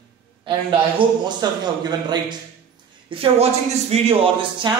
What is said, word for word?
and I hope most of you have given right. If you are watching this video or this channel